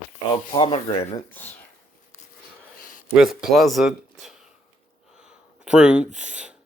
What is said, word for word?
of pomegranates with pleasant fruits